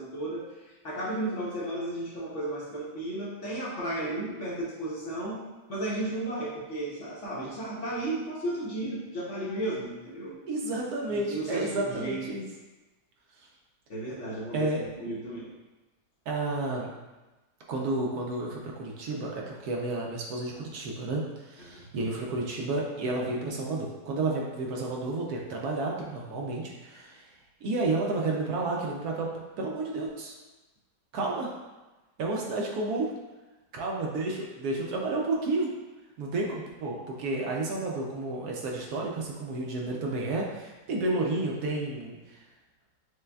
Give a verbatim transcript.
toda. Acaba que no final de semana a gente quer uma coisa mais tranquila, tem a praia ali muito perto da disposição, mas aí a gente não vai, porque, sabe, a gente sabe, tá ali, passa outro dia, já tá ali mesmo, entendeu? Exatamente, é exatamente isso. É verdade, é, é comigo também. Ah, quando, quando eu fui pra Curitiba, é porque a minha, minha esposa é de Curitiba, né? E aí eu fui pra Curitiba e ela veio pra Salvador. Quando ela veio, veio pra Salvador, eu voltei a trabalhar, normalmente. E aí ela tava querendo ir pra lá, querendo ir pra cá. Pelo amor de Deus, calma, é uma cidade comum. Calma, deixa, deixa eu trabalhar um pouquinho. Não tem como, porque aí em Salvador, como é cidade histórica, assim como o Rio de Janeiro também é, tem Pelourinho, tem